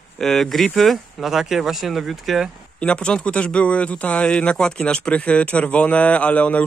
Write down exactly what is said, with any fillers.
yy, gripy na takie właśnie nowiutkie. I na początku też były tutaj nakładki na szprychy czerwone, ale one już